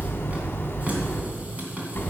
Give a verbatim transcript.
(no speech)